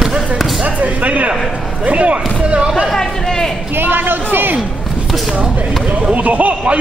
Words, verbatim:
That's it. That's it. Stay there. Stay Come there. on. Stay there all day. You ain't got no chin. Hold the hook. Why you